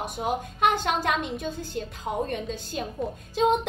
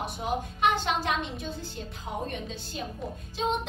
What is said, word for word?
的时候，他的商家名就是写桃园的现货，结果